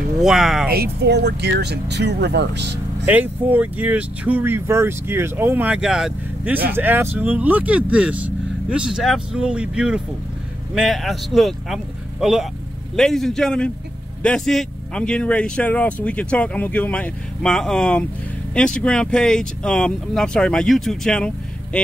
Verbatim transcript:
Wow. Eight forward gears and two reverse. Eight forward gears, two reverse gears. Oh my God. This yeah. is absolute. Look at this. This is absolutely beautiful. Man, I, look, I'm, oh, look, ladies and gentlemen, that's it. I'm getting ready to shut it off so we can talk. I'm going to give them my, my um, Instagram page. Um, I'm sorry, my YouTube channel.